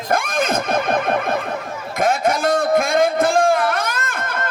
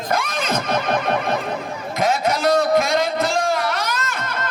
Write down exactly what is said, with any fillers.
కేకలు కేరింతలు